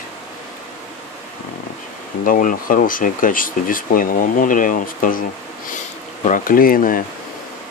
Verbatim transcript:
Довольно хорошее качество дисплейного модуля, я вам скажу. Проклеенное.